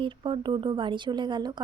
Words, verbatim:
এরপর ডোডো বাড়ি চলে গেল।